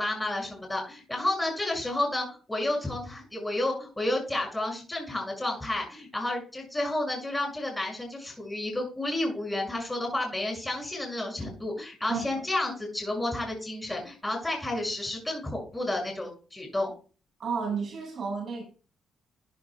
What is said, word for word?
妈妈了什么的。然后呢，这个时候呢，我又从我又我又假装是正常的状态，然后就最后呢，就让这个男生就处于一个孤立无援，他说的话没人相信的那种程度，然后先这样子折磨他的精神，然后再开始实施更恐怖的那种举动。哦，你是从那